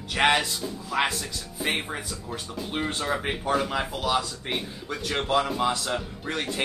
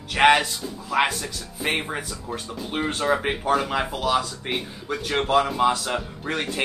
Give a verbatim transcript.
jazz classics and favorites. Of course, the blues are a big part of my philosophy, with Joe Bonamassa really taking